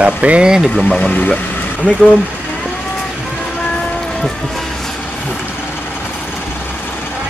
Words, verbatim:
H P, dia belum bangun juga. Assalamualaikum.